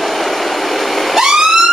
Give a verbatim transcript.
(no speech)